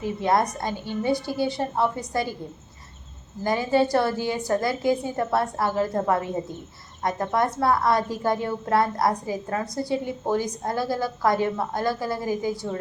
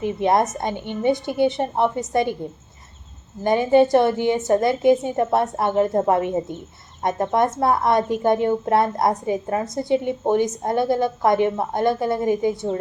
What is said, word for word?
પી વ્યાસ અને investigation office તરીકે નરેન્દ્ર ચૌધરીએ સદર કેસની તપાસ આગળ ધપાવી હતી. આ તપાસમાં આ અધિકારીઓ ઉપરાંત આશરે ત્રણસો જેટલી પોલીસ અલગ અલગ કાર્યોમાં અલગ અલગ રીતે જોડાઈ